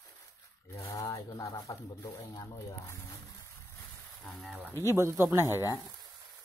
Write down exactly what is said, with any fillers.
Ya, iku nak rapat bentuke ngono ya anu. Angel lah. Iki mbok tutup neh ya, Kak?